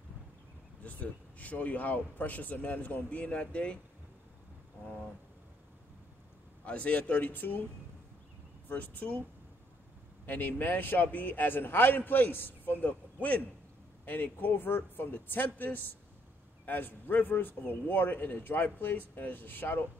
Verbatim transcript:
just to show you how precious a man is going to be in that day. Um, Isaiah thirty-two, verse two. And a man shall be as an hiding place from the wind, and a covert from the tempest, as rivers of a water in a dry place, and as a shadow